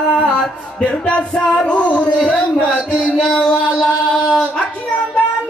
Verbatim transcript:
दिल दा सरूर मदीना वाला अखियां दा